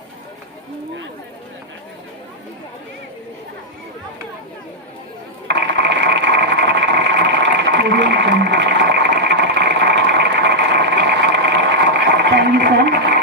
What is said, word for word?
Thank you, sir.